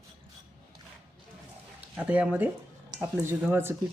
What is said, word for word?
आता यामध्ये आपलं जे गव्हाचं पीठ